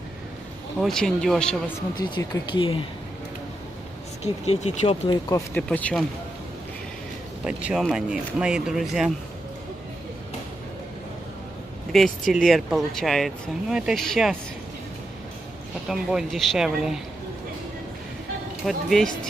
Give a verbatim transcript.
Очень дешево. Смотрите, какие скидки. Эти теплые кофты почем? Почем они, мои друзья? двести лир получается. Ну, это сейчас. Потом будет дешевле. По двести